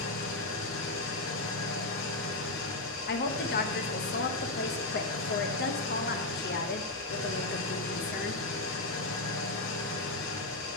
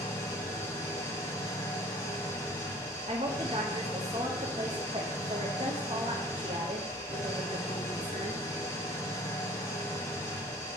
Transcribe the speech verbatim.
I hope the doctors will sew up the place quick before it does fall out, she added, with a look of concern.